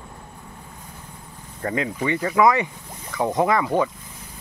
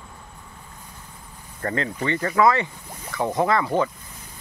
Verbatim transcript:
กันเน้นปุ๋ยเล็กน้อยเขาเขางามโพด